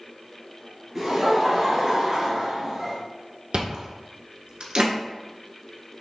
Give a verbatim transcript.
(no speech)